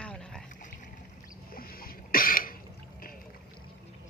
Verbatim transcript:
ข้าวนะคะ